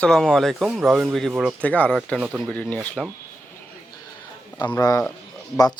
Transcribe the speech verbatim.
আসসালামু আলাইকুম, Robin BD blog থেকে আরও একটা নতুন ভিডিও নিয়ে আসলাম। আমরা বাচ্চা